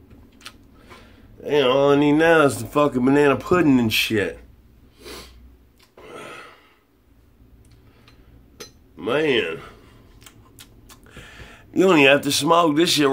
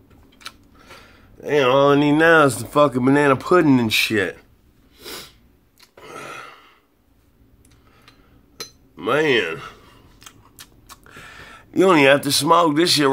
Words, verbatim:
Damn, all I need now is the fucking banana pudding and shit. Man. You only have to smoke this shit